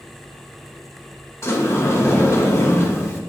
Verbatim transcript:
(no speech)